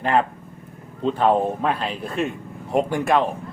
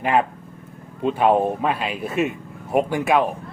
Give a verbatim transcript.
นะครับผู้เฒ่ามาให้ก็คือหกหนึ่งเก้า